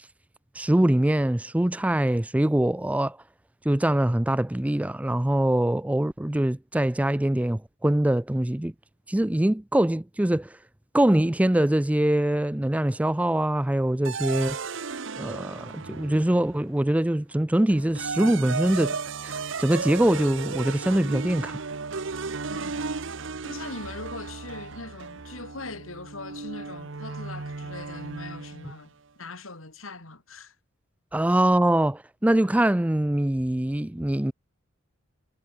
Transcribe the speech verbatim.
食物里面蔬菜水果就占了很大的比例了，然后偶尔就是再加一点点荤的东西，就其实已经够进，就是够你一天的这些能量的消耗啊，还有这些呃，就我觉得说，我我觉得就是整整体是食物本身的整个结构就我觉得相对比较健康。那像你们如果去那种聚会，比如说去那种 potluck 之类的，你们有什么拿手的菜吗？哦，那就看你你